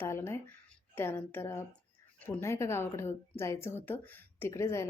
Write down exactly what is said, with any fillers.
जाता आलं नाही. त्यानंतर पुन्हा एका गावाकडे हो जायचं होतं. तिकडे जायला